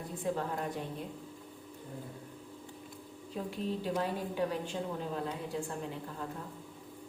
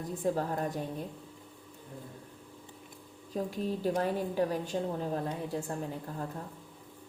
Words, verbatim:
जी से बाहर आ जाएंगे, क्योंकि डिवाइन इंटरवेंशन होने वाला है जैसा मैंने कहा था।